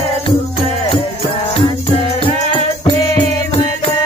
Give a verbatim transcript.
(no speech)